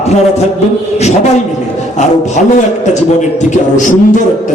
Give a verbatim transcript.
আপনারা থাকবেন সবাই মিলে আরো ভালো একটা জীবনের দিকে, আরো সুন্দর একটা